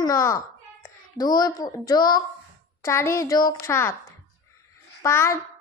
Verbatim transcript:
ন দুই যোগ চাৰি যোগ সাত পাঁচ